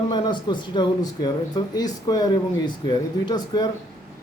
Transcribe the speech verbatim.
minus cos theta whole square, তো এই square এবং এই স্কোয়ার এই দুইটা স্কোয়ার